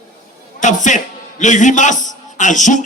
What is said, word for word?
qu'a fait le huit mars à jour